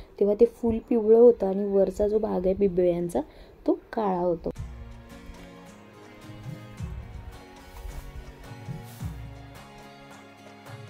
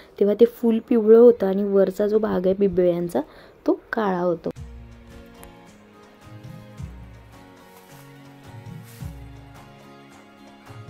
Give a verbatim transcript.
तेव्हा ते फूल पिवळं होतं आणि वरचा जो भाग आहे बिबळ्यांचा तो काळा होतो.